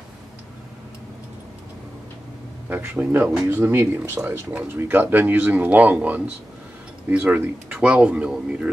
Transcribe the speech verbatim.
Actually, no, we use the medium-sized ones. We got done using the long ones. These are the twelve millimeters.